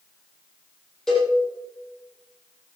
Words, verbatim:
(no speech)